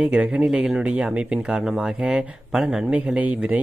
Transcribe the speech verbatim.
கிரகநிலைகளினுடைய அமைப்பின் காரணமாக பல நன்மைகளை வினை